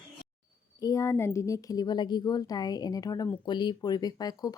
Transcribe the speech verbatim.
এয়া নন্দিনীয়ে খেলিব লাগি গ'ল। তাই এনেধৰণৰ মুকলি পৰিৱেশ পাই খুব